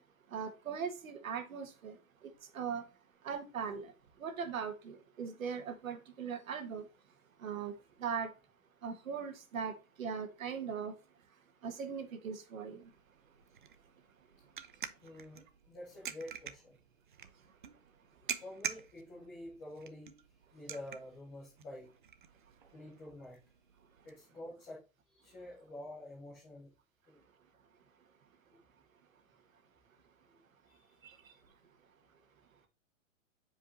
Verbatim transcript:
A cohesive atmosphere. It's uh, unparalleled. What about you? Is there a particular album uh, that uh, holds that uh, kind of uh, significance for you? Hmm, that's a great question. For me, it would be probably be the Rumors by Fleetwood Mac. It's got such a raw emotional.